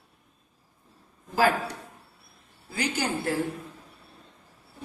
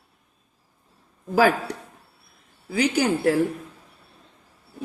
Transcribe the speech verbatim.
But we can tell